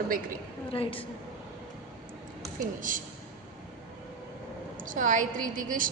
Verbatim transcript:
bakery. Right sir. Finish. So I three